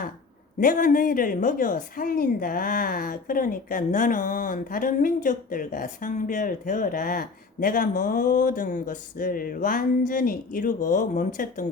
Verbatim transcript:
내가 너희를 먹여 살린다. 그러니까 너는 다른 민족들과 성별되어라. 내가 모든 것을 완전히 이루고 멈췄던